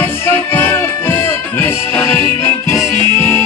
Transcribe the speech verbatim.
(no speech)